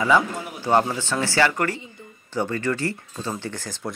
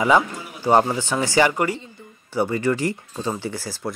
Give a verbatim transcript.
আলাম তো আপনাদের সঙ্গে শেয়ার করি। তো ভিডিওটি প্রথম থেকে শেষ পর্যন্ত